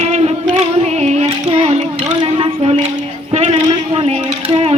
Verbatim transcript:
কোলে কোলে কোলে না কোলে কোলে না কোলে কোলে